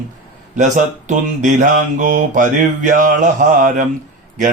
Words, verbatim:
ലസത്തുന്ദിലാംഗോ പരിവ്യാളഹാരം